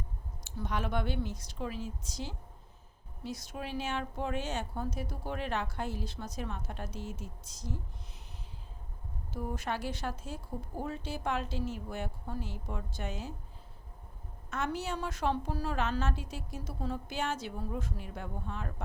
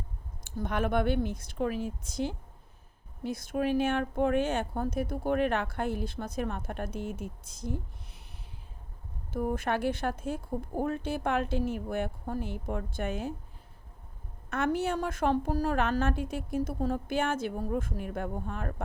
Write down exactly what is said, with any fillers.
ভালোভাবে মিক্সড করে নিচ্ছি। মিক্সড করে নেওয়ার পরে এখন থেতু করে রাখা ইলিশ মাছের মাথাটা দিয়ে দিচ্ছি। তো শাকের সাথে খুব উল্টে পাল্টে নিব এখন এই পর্যায়ে। আমি আমার সম্পূর্ণ রান্নাটিতে কিন্তু কোনো পেঁয়াজ এবং রসুনের ব্যবহার